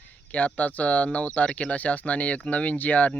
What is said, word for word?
की आताच नऊ तारखेला शासनाने एक नवीन जी आर